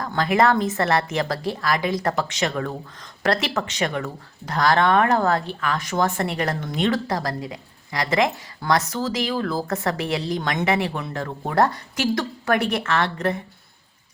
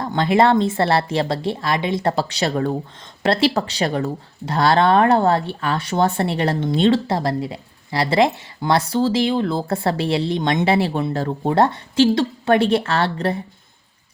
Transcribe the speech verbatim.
ಮಹಿಳಾ ಮೀಸಲಾತಿಯ ಬಗ್ಗೆ ಆಡಳಿತ ಪಕ್ಷಗಳು, ಪ್ರತಿಪಕ್ಷಗಳು ಧಾರಾಳವಾಗಿ ಆಶ್ವಾಸನೆಗಳನ್ನು ನೀಡುತ್ತಾ ಬಂದಿದೆ. ಆದರೆ ಮಸೂದೆಯು ಲೋಕಸಭೆಯಲ್ಲಿ ಮಂಡನೆಗೊಂಡರೂ ಕೂಡ ತಿದ್ದುಪಡಿಗೆ ಆಗ್ರಹ